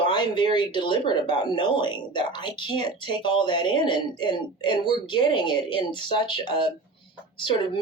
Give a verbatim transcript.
I'm very deliberate about knowing that I can't take all that in, and, and, and we're getting it in such a sort of